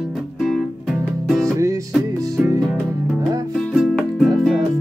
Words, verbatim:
C, C, C, F, F, F.